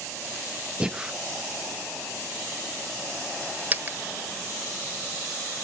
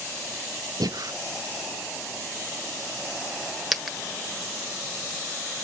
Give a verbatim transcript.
(no speech)